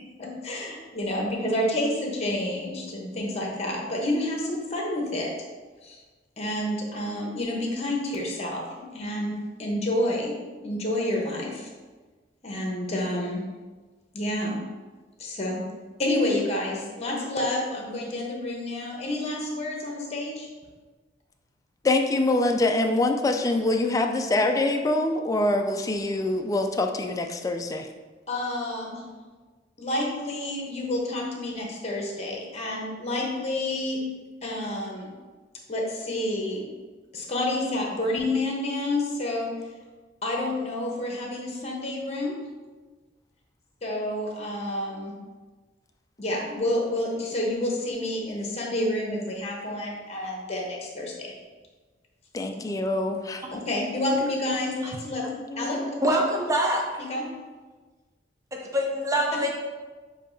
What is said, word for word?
you know, because our tastes have changed and things like that. But, you know, have some fun with it. And, um, you know, be kind to yourself and enjoy, enjoy your life. And, um, yeah, so anyway, you guys, lots of love. I'm going to end the room now. Any last words on the stage? Thank you, Melinda. And one question, will you have the Saturday room, or we'll see you, we'll talk to you next Thursday? Um, likely you will talk to me next Thursday. And likely, um, let's see, Scotty's at Burning Man now, so I don't know if we're having a Sunday room. So, um, yeah, we'll, we'll, so you will see me in the Sunday room if we have one, and then next Thursday. Thank you. Okay, you're welcome, you guys. Lots of love. Alan? Welcome back. You go. It's been lovely.